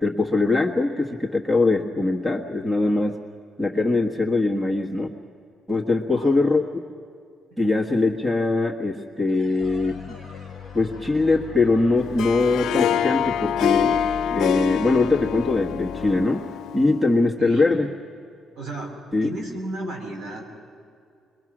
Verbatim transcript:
del pozole blanco, que es el que te acabo de comentar, es nada más la carne del cerdo y el maíz, ¿no? Pues del pozole rojo, que ya se le echa, este, pues chile, pero no, no tan picante, porque, eh, bueno, ahorita te cuento del de chile, ¿no? Y también está el verde. O sea, ¿sí? Tienes una variedad